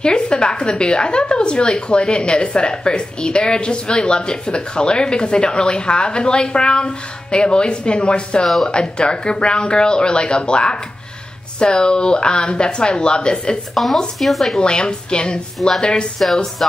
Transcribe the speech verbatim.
Here's the back of the boot. I thought that was really cool. I didn't notice that at first either. I just really loved it for the color because they don't really have a light brown. Like, I've always been more so a darker brown girl or like a black. So um, that's why I love this. It almost feels like lambskin's leather, so soft.